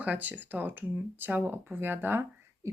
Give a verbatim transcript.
w to, o czym ciało opowiada i